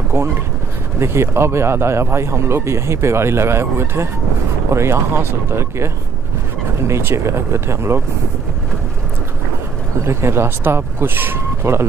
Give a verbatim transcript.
कुंड। देखिए अब याद आया भाई, हम लोग यहीं पे गाड़ी लगाए हुए थे और यहाँ से उतर के नीचे गए हुए थे हम लोग, लेकिन रास्ता अब कुछ थोड़ा